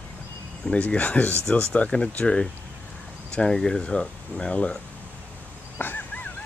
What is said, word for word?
And these guys are still stuck in a tree trying to get his hook. Now look.